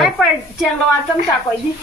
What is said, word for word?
Ay, per, siyang lawakan ka ko,